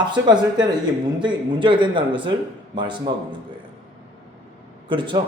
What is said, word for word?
앞서갔을 때는 이게 문제, 문제가 된다는 것을 말씀하고 있는 거예요. 그렇죠?